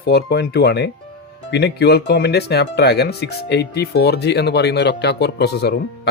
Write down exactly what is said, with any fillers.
Four point two ആണ്. പിന്നെ ക്യുവൽകോമിന്റെ Snapdragon six eighty four G എന്ന് പറയുന്ന ഒരു ഒക്ടാ കോർ പ്രോസസ്സറും